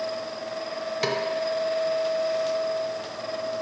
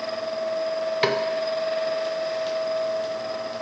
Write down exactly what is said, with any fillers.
(no speech)